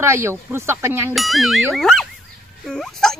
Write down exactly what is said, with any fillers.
trai yo, prusak kenyang di sini. Sok